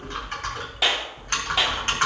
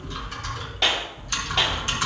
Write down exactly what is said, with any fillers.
(no speech)